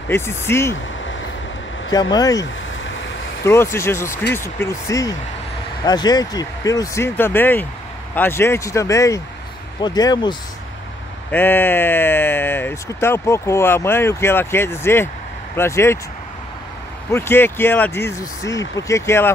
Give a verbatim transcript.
Esse sim que a mãe trouxe Jesus Cristo pelo sim, a gente pelo sim também, a gente também podemos é, escutar um pouco a mãe, o que ela quer dizer pra gente, por que que ela diz o sim, por que que ela